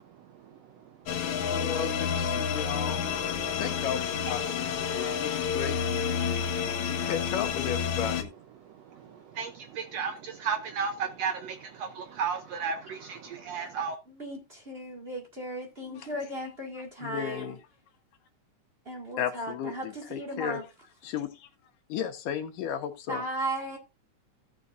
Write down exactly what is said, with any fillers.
Catch up with everybody. Thank you, Victor. I'm just hopping off. I've got to make a couple of calls, but I appreciate you as always. Me too, Victor. Thank you again for your time. Yeah. And we'll Absolutely. talk. I hope to Take see you tomorrow. Should we... Yeah, same here. I hope so. Bye.